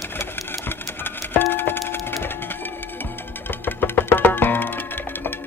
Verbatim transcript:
(no speech)